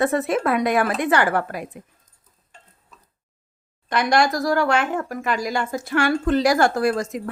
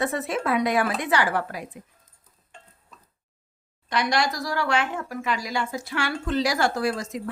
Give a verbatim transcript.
तसंच हे भांडं यामध्ये जाड वापरायचे। तांदळाचा जो रवा आहे आपण काढलेला असा छान फुलल्या जातो व्यवस्थित।